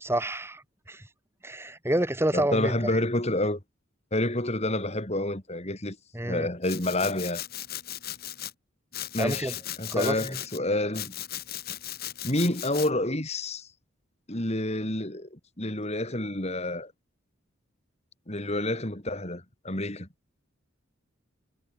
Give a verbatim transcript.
صح. هجيب لك اسئله صعبه انا منين بحب طيب؟ هاري بوتر قوي. هاري بوتر ده انا بحبه قوي، انت جيت لي امم في ملعبي يعني. انا ممكن. ماشي، خلاص هسألك ماشي. سؤال. مين أول رئيس لل... للولايات ال... للولايات المتحدة أمريكا؟